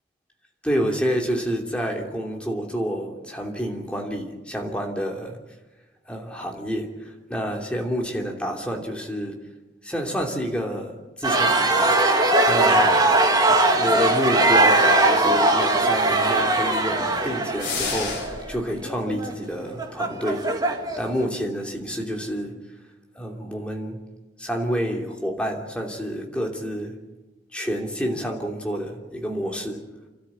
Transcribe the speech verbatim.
对，我现在就是在工作做产品管理相关的呃行业。那现在目前的打算就是算算是一个自成品牌。那我的目标就是两三年内可以稳定起来之后，就可以创立自己的团队。但目前的形式就是，嗯，我们三位伙伴算是各自全线上工作的一个模式。